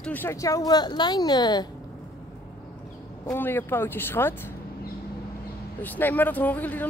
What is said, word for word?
Toen zat jouw uh, lijn uh, onder je pootje, schat. Dus nee, maar dat horen jullie dan.